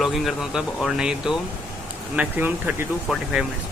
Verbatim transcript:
Blogging करता हूँ तब, और नहीं तो maximum thirty two forty five minutes.